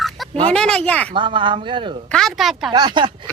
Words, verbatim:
నేనేనయ్యా మా మామగారు. కాదు కాదు కాదు